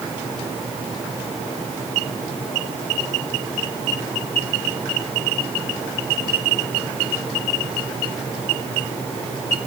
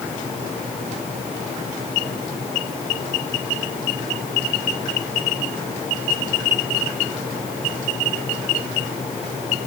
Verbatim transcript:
(no speech)